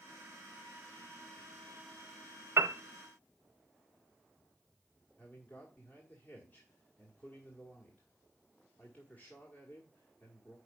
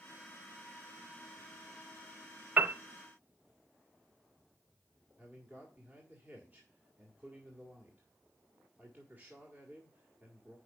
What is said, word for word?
Having got behind the hedge and put him in the light, I took a shot at him and broke